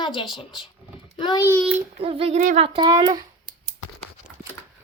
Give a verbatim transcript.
na dziesięć. No i wygrywa ten...